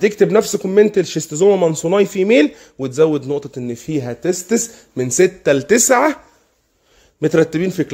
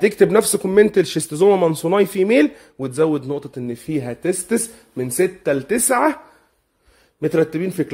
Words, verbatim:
تكتب نفس كومنت الشيستوزوما مانسوناي فيميل وتزود نقطه ان فيها تستس من ستة لتسعة مترتبين في